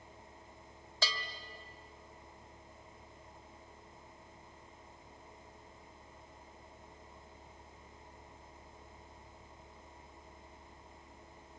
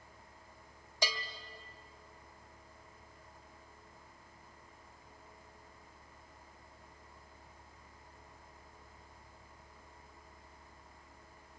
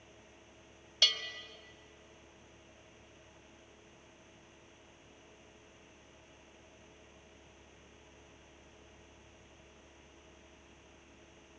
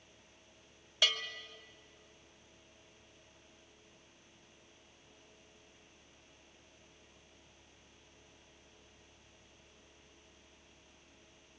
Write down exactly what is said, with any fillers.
(no speech)